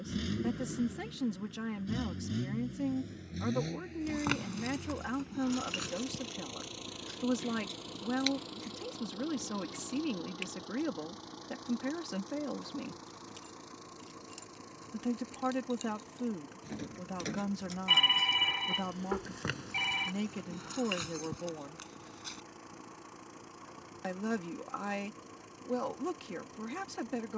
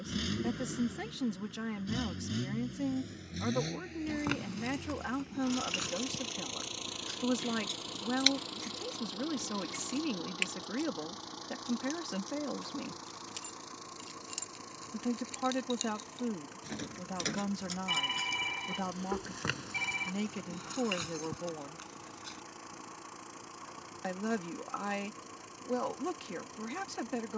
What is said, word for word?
that the sensations which I am now experiencing are the ordinary and natural outcome of a dose of Keller, who was like, well, the taste was really so exceedingly disagreeable that comparison fails me. But they departed without food, without guns or knives, without moccasins, naked and poor as they were born. I love you. I... Well, look here, perhaps I'd better go